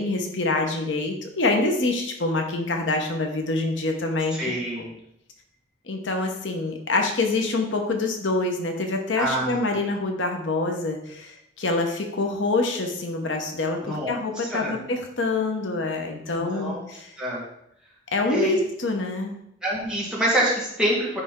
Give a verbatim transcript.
respirar direito, e ainda existe, tipo, uma Kim Kardashian da vida hoje em dia também que Sim. então, assim, acho que existe um pouco dos dois, né, teve até acho que a Ah, Marina Rui Barbosa, que ela ficou roxa, assim, o braço dela, porque a roupa estava nossa, apertando, é, então nossa. é um É, misto, né. é um misto, mas você acha que sempre foi